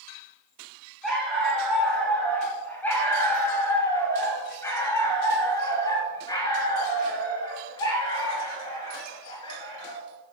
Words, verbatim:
(no speech)